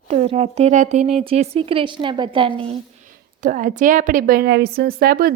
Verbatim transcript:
તો રાધે રાધે ને જય શ્રી કૃષ્ણ બધાને। તો આજે આપણે બનાવીશું સાબુદાણા